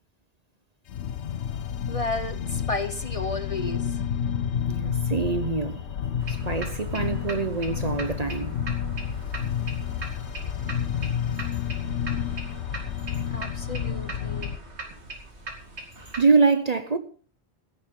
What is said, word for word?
Well, spicy always. Yeah, same here. Spicy pani puri wins all the time. Absolutely. Do you like taco?